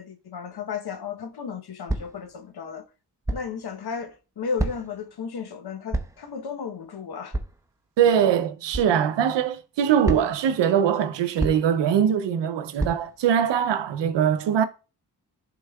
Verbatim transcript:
地方了，他发现哦他不能去上学或者怎么着的，那你想他没有任何的通讯手段，他他会多么无助啊。对，是啊，但是其实我是觉得我很支持的一个原因，就是因为我觉得既然家长的这个出发